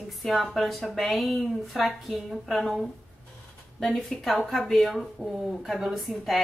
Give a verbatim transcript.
Tem que ser uma prancha bem fraquinho pra não danificar o cabelo, o cabelo sintético.